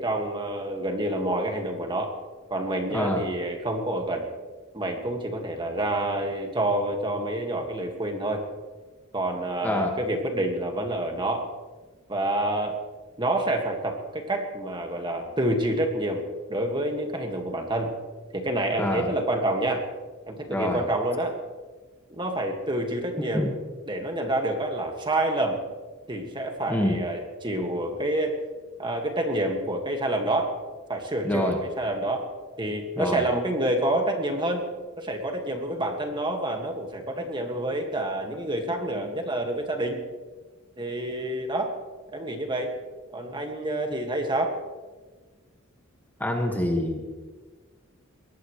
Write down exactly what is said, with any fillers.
trong uh, gần như là mọi cái hành động của nó. Còn mình à. thì không có cần, mình cũng chỉ có thể là ra cho cho mấy đứa nhỏ cái lời khuyên thôi. Còn uh, à. cái việc quyết định là vẫn là ở nó, và nó sẽ phải tập cái cách mà gọi là tự chịu trách nhiệm đối với những cái hành động của bản thân. Thì cái này em à. thấy rất là quan trọng nha, em thấy cực kỳ quan trọng luôn đó. Nó phải tự chịu trách nhiệm để nó nhận ra được là sai lầm thì sẽ phải ừ. chịu cái cái trách nhiệm của cái sai lầm đó, phải sửa chữa cái sai lầm đó, thì nó Rồi. sẽ là một cái người có trách nhiệm hơn. Nó sẽ có trách nhiệm đối với bản thân nó, và nó cũng sẽ có trách nhiệm đối với cả những người khác nữa, nhất là đối với gia đình. Thì đó, em nghĩ như vậy. Còn anh thì thấy sao? Anh thì